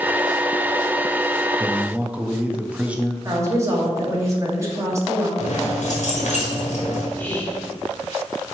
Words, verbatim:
When you walk away, the prisoner Charles resolved that when his brothers crossed the line,